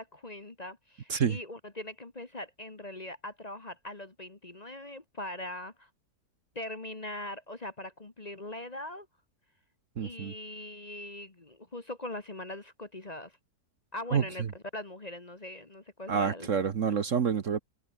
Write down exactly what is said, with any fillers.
cuenta Sí. y uno tiene que empezar en realidad a trabajar a los veintinueve para terminar, o sea, para cumplir la edad Ujú. y justo con las semanas cotizadas. Ah, bueno, en el Ok. caso de las mujeres, no sé, no sé cuál Ah, sea el... claro. No, los hombres me toca.